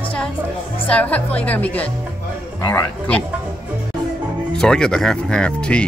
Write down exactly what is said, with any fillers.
So hopefully they're going to be good. All right, cool. Yeah. So I get the half and half tea.